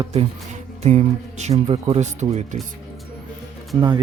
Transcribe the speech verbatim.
тим, чим ви користуєтесь. Навіть